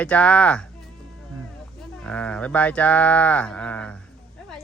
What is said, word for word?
จ้าอ่าบ๊ายบายจ้าอ่า